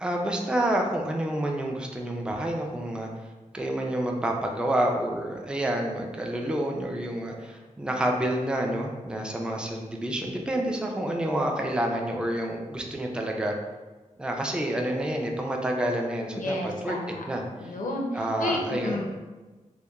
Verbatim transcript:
Ah, basta kung ano yung man yung gusto niyong bahay 'no, kung, ah, kayo man yung magpapagawa or ayan maglo-loan or yung, ah, naka-build na 'no, na sa mga subdivision. Depende sa kung ano yung mga kailangan niyo or yung gusto niyo talaga na kasi ano na yan, eh, pangmatagalan na yan. So, dapat Yes, worth it na. tama, 'yun. Ah, Uy ayun. mm.